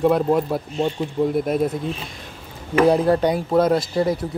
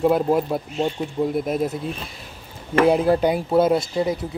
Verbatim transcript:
कई बार बहुत बहुत कुछ बोल देता है, जैसे कि ये गाड़ी का टैंक पूरा रस्टेड है क्योंकि